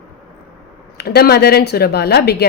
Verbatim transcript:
The mother and Surabala began